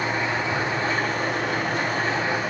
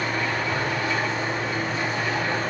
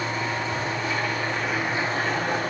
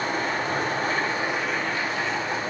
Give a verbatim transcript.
(no speech)